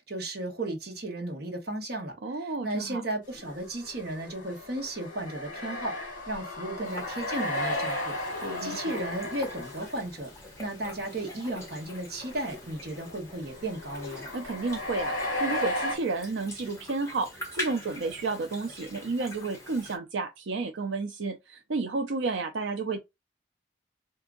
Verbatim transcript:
就是护理机器人努力的方向了。哦，那现在不少的机器人呢，就会分析患者的偏好，让服务更加贴近人的照顾。机器人越懂得患者，那大家对医院环境的期待，你觉得会不会也变高了呢？那肯定会啊。那如果机器人能记住偏好，自动准备需要的东西，那医院就会更像家，体验也更温馨。那以后住院呀，大家就会